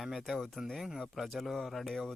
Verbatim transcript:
Time అయితే అవుతుంది, ఇంకా ప్రజలు రెడీ అవుతుంది.